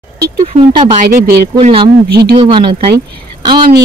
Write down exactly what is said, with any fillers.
একটু ফোনটা বাইরে বের করলাম ভিডিও বানাতাই। আমার